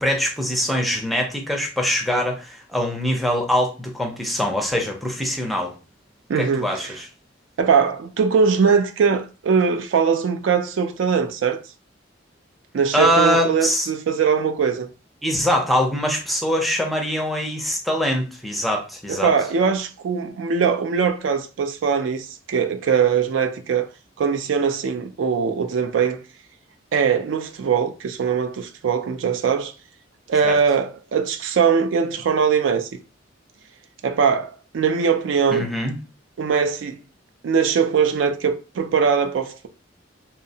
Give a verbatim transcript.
predisposições genéticas para chegar a um nível alto de competição, ou seja, profissional. O que é que tu Uhum. achas? Epá, tu com genética eh, falas um bocado sobre talento, certo? Nascer com o Ah, talento de fazer alguma coisa. exato, algumas pessoas chamariam a isso talento. Exato, exato. Epá, eu acho que o melhor, o melhor caso para se falar nisso, que, que a genética condiciona assim o, o desempenho, é no futebol, que eu sou um amante do futebol, como tu já sabes, Certo. eh, a discussão entre Ronaldo e Messi. Epá, na minha opinião, Uhum. o Messi nasceu com a genética preparada para o futebol.